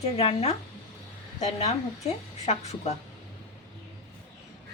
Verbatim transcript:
রান্না, তার নাম হচ্ছে শাকসুকা।